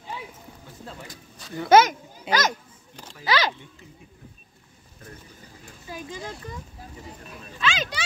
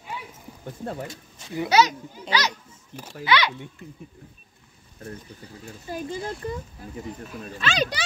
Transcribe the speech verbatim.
भाई ए ए